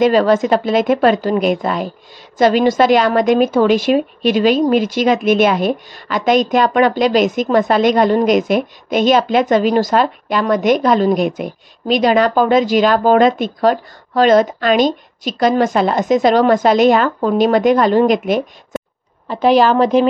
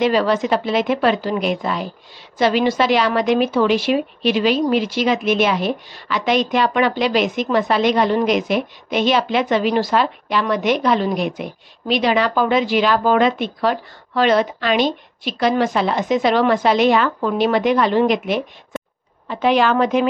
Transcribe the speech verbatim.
ते व्यवस्थित आपल्याला इथे परतून घ्यायचं आहे। चवीनुसार यामध्ये मी थोडीशी हिरवी मिरची घातलेली आहे। आता इथे आपण आपले बेसिक मसाले घालून घ्यायचे, तेही आपल्या चवीनुसार यामध्ये घालून घ्यायचे। मी धणा पावडर, जिरा पावडर, तिखट, हळद आणि चिकन मसाला असे सर्व मसाले ह्या फोडणीमध्ये घालून घेतले। आता यामध्ये मी